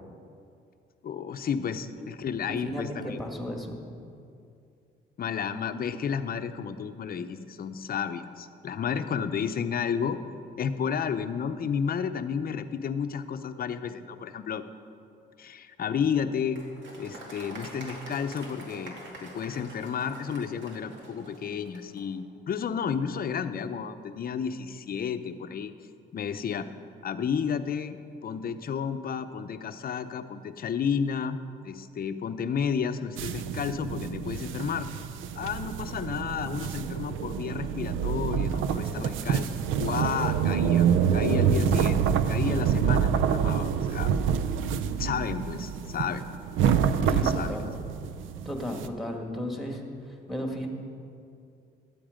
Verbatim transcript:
Uh, sí, pues, es que Y ahí pues fíjate que también pasó eso. mala, ma- es que las madres, como tú mismo lo dijiste, son sabias. Las madres cuando te dicen algo es por algo. Y mi, mam- y mi madre también me repite muchas cosas varias veces, ¿no? Por ejemplo, abrígate, este, no estés descalzo porque te puedes enfermar. Eso me lo decía cuando era un poco pequeño, así. Incluso no, incluso de grande, ¿ah? Cuando tenía diecisiete por ahí, me decía, abrígate, ponte chompa, ponte casaca, ponte chalina, este, ponte medias, no estés descalzo porque te puedes enfermar. Ah, no pasa nada, uno se enferma por vía respiratoria, no por estar descalzo. ¡Guau! Caía, caía al día siguiente, caía la semana, me enfermaba. O sea, saben, pues, saben. Muy sabios. Total, total, total. Entonces, bueno, fíjate.